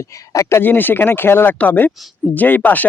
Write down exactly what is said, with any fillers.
একটা জিনিস এখানে খেয়াল রাখতে হবে, যেই পাশে